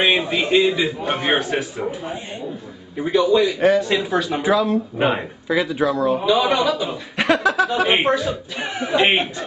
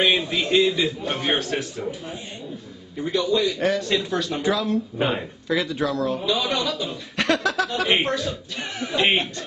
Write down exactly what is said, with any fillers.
The id of your system. Here we go. Wait, wait. Say the first number. Drum. Nine. Forget the drum roll. No, no, not the. No, the first. Eight.